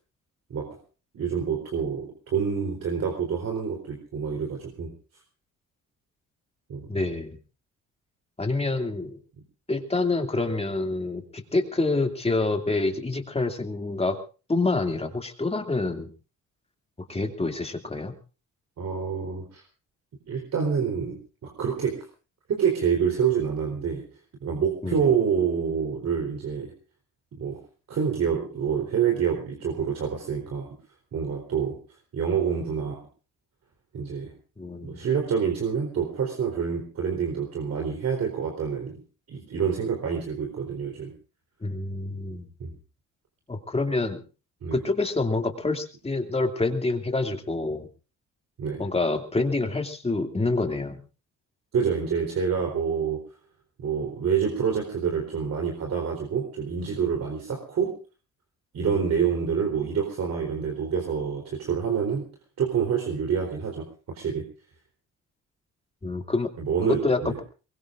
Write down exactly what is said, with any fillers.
막 요즘 뭐 더 돈 된다고도 하는 것도 있고 막 이래가지고. 음, 네. 아니면 일단은 그러면 빅테크 기업에 이제 이직할 생각뿐만 아니라 혹시 또 다른 뭐 계획도 있으실까요? 어, 일단은 막 그렇게 크게 계획을 세우진 않았는데, 약간 네. 목표를 이제 뭐 큰 기업, 뭐 해외 기업 이쪽으로 잡았으니까 뭔가 또 영어 공부나 이제 뭐 음, 실력적인 측면 또 퍼스널 브랜- 브랜딩도 좀 많이 해야 될 것 같다는 이, 이런 생각 많이 들고 있거든요, 요즘. 음, 음, 어, 그러면 네, 그쪽에서 뭔가 퍼스널 브랜딩 해가지고 네. 뭔가 브랜딩을 할 수 있는 거네요. 그죠. 이제 제가 뭐, 뭐 외주 프로젝트들을 좀 많이 받아가지고 좀 인지도를 많이 쌓고 이런 내용들을 뭐 이력서나 이런 데 녹여서 제출을 하면은 조금 훨씬 유리하긴 하죠. 확실히. 음, 그, 뭐 그것도 어느, 약간 네.